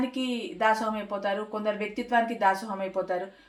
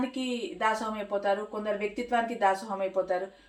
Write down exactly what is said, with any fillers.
దానికి దాసోహం అయిపోతారు, కొందరు వ్యక్తిత్వానికి దాసోహం అయిపోతారు,